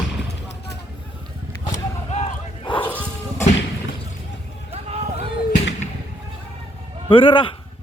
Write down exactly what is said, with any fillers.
으르라